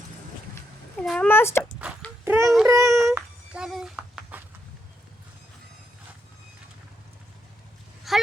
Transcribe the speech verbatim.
Master. Run, run. Hello.